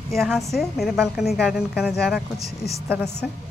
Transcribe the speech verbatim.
यहाँ से मेरे बालकनी गार्डन का नज़ारा कुछ इस तरह से।